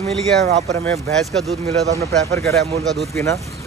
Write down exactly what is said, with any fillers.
मिल गया। वहाँ पर हमें भैंस का दूध मिल रहा था, हमने प्रेफर करा है अमूल का दूध पीना।